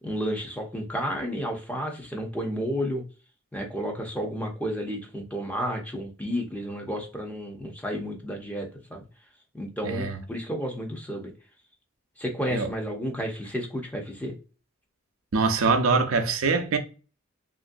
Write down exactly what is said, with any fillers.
um lanche só com carne, alface, você não põe molho, né? Coloca só alguma coisa ali, tipo um tomate, um picles, um negócio para não, não sair muito da dieta, sabe? Então, É, por isso que eu gosto muito do Subway. Você conhece eu, mais algum K F C? Você curte K F C? nossa, eu adoro K F C.